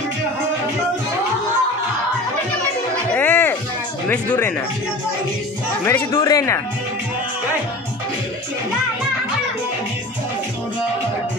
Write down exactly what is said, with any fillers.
ए मेरे से दूर रहना, मेरे से दूर रहना।